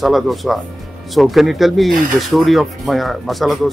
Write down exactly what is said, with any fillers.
masala dosa. So can you tell me the story of my uh, masala dosa?